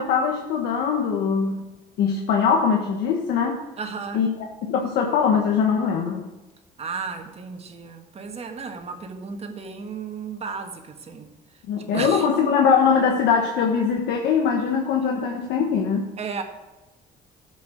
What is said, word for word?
estava estudando espanhol, como eu te disse, né? Aham. E o professor falou, mas eu já não lembro. Ah, entendi. Pois é, não, é uma pergunta bem básica, assim. Tipo, Eu não consigo lembrar o nome da cidade que eu visitei, imagina quanto anos tem aqui, né? é,